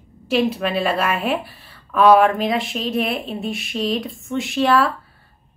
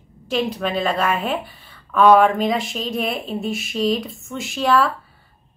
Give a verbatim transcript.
tint मैंने लगाया है और मेरा शेड है इन दी शेड फुशिया